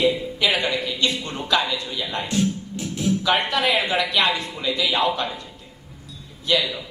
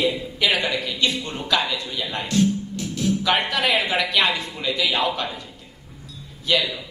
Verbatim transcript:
ಹೇಳ್ಕಡಕ್ಕೆ ಈ school college ಎಲ್ಲ ಐತೆ. ಕಳ್ತನ ಹೇಳ್ಕಡಕ್ಕೆ ಯಾವ ಸ್ಕೂಲ್ ಐತೆ ಯಾವ ಕಾಲೇಜ್ ಐತೆ ಎಲ್ಲೋ